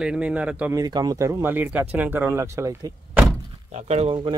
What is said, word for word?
ఎనిమిదిన్నర తొమ్మిదికి అమ్ముతారు. మళ్ళీ ఇక్కడికి వచ్చినాక రెండు లక్షలు అవుతాయి. అక్కడ కొనుక్కునే